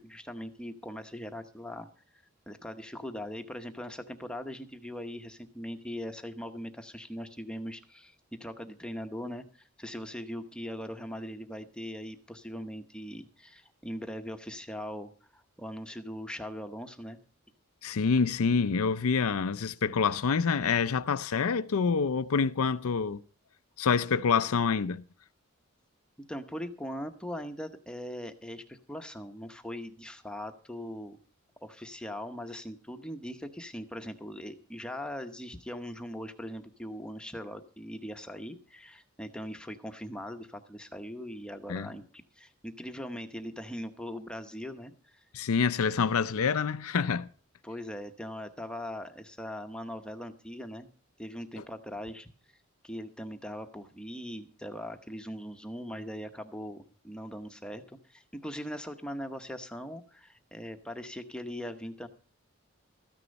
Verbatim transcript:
justamente começa a gerar aquela, aquela dificuldade. Aí, por exemplo, nessa temporada a gente viu aí recentemente essas movimentações que nós tivemos de troca de treinador, né? Não sei se você viu que agora o Real Madrid ele vai ter aí possivelmente em breve oficial o anúncio do Xabi Alonso, né? Sim, sim, eu vi as especulações, né? É, já tá certo ou por enquanto só especulação ainda? Então, por enquanto ainda é, é especulação, não foi de fato oficial, mas assim, tudo indica que sim. Por exemplo, e- já existia uns rumores, por exemplo, que o Ancelotti iria sair, né? Então, e foi confirmado, de fato ele saiu e agora, É. inc- incrivelmente, ele está indo para o Brasil, né? Sim, a seleção brasileira, né? Pois é, então eh, tava essa uma novela antiga, né? Teve um tempo atrás que ele também tava por vir, tava aquele zum zum zum, mas aí acabou não dando certo. Inclusive nessa última negociação, eh, parecia que ele ia vir